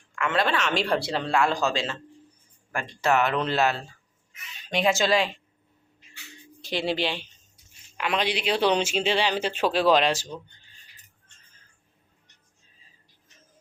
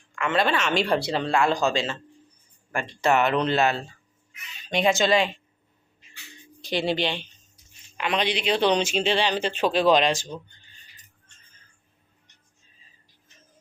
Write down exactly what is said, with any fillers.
আমরা মানে আমি ভাবছিলাম লাল হবে না, বাট দারুণ লাল। মেঘা চলে আয়, খেয়ে নিবি আয়। আমাকে যদি কেউ তরমুজ কিনতে দেয় আমি তো ছোকে ঘর আসবো।